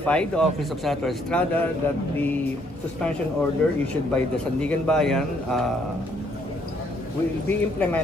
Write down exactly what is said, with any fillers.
The Office of Senator Estrada that the suspension order issued by the Sandigan Bayan uh, will be implemented